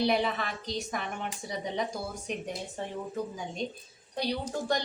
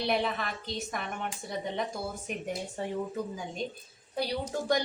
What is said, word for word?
ಇಲ್ಲೆಲ್ಲ ಹಾಕಿ ಸ್ನಾನ ಮಾಡಿಸಿರೋದೆಲ್ಲ ತೋರಿಸಿದ್ದೆ ಸೊ ಯೂಟ್ಯೂಬ್ನಲ್ಲಿ. ಸೊ ಯೂಟ್ಯೂಬಲ್ಲಿ